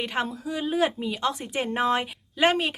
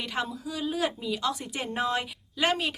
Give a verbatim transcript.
ทำให้เลือดมีออกซิเจนน้อยและมี